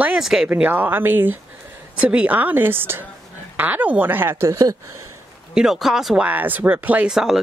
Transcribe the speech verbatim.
landscaping, y'all. I mean, to be honest, I don't want to have to, you know, cost-wise, replace all of